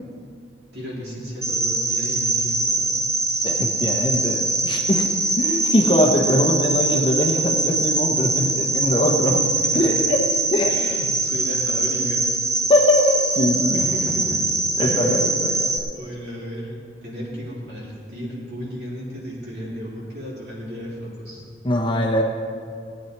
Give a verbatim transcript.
Tiro licencia todos los días y así. Efectivamente. Y cuando te pregunten, oye, el bebé nació Simón, pero estoy diciendo otro. Soy la fábrica. Sí, sí. Está acá, está acá. Bueno, a ver. Tener que compartir públicamente tu historial de búsqueda, tu galería de fotos. No, el...